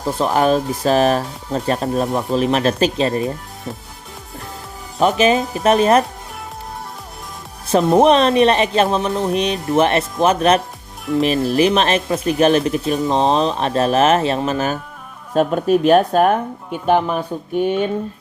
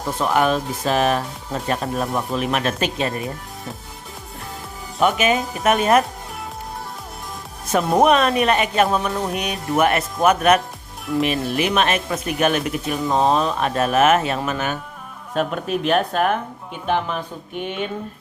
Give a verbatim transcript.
satu soal bisa mengerjakan dalam waktu lima detik ya deh ya. Oke, kita lihat semua nilai X yang memenuhi dua X kuadrat min lima X plus tiga lebih kecil nol adalah yang mana? Seperti biasa kita masukin